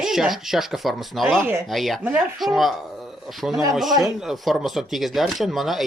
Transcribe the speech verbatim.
шашка формасын ала. Ая. Шуңа шуның өчен формасын тигезләр өчен моны